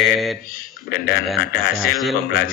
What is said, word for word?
kemudian dan ada hasil pembelajaran